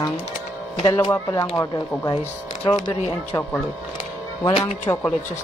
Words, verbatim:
Dalawa pa lang order ko guys. Strawberry and chocolate. Walang chocolate.